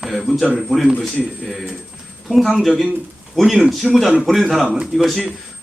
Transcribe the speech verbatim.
문자를 보내는 것이 통상적인 본인은 실무자를 보낸 사람은 이것이